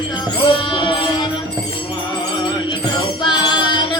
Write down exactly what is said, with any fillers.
Gopara